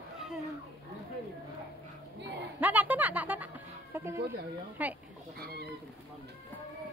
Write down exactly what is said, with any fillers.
Nak nak tak nak tak tak nak. Satu lagi. Hai.